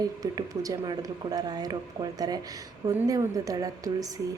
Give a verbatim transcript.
ಇಟ್ಬಿಟ್ಟು ಪೂಜೆ ಮಾಡಿದ್ರು ಕೂಡ ರಾಯರು ಒಪ್ಕೊಳ್ತಾರೆ. ಒಂದೇ ಒಂದು ದಳ ತುಳಸಿ